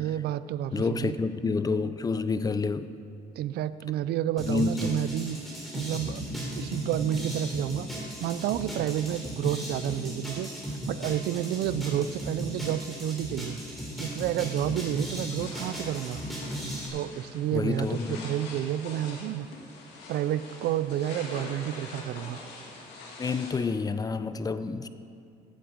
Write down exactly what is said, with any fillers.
ये बात तो काफ़ी जॉब सही है। सिक्योरिटी हो तो चूज़ भी कर ले। इनफैक्ट मैं भी अगर बताऊँ ना तो मैं भी मतलब इसी गवर्नमेंट की तरफ जाऊँगा। मानता हूँ कि प्राइवेट में ग्रोथ ज़्यादा मिलेगी मुझे, बट अल्टीमेटली मुझे ग्रोथ से पहले मुझे जॉब सिक्योरिटी चाहिए, क्योंकि अगर जॉब ही नहीं है तो मैं ग्रोथ कहाँ से करूँगा। तो इसलिए वही मेरा तो तो प्रेफरेंस यही है कि मैं मतलब प्राइवेट को बजाय गवर्नमेंट ही प्रेफर करूँगा। मेन तो यही है ना, मतलब